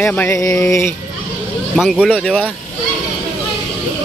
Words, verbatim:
May manggulo, di ba?